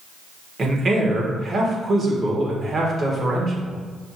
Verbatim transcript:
An air half quizzical and half deferential.